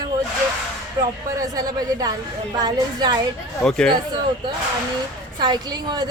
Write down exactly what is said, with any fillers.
proper असायला पाहिजे balance diet असं होतं आणि सायकलिंग मध्ये